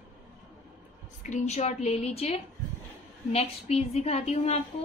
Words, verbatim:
Screenshot ले लीजिए। Next piece दिखाती हूँ मैं आपको।